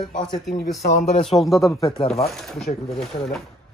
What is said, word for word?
Bahsettiğim gibi sağında ve solunda da bu petler var. Bu şekilde gösterelim.